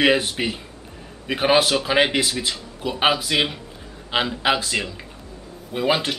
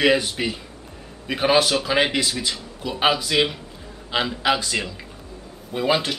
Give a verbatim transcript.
U S B. You can also connect this with coaxial and axial. We want to